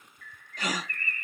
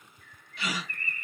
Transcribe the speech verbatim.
(no speech)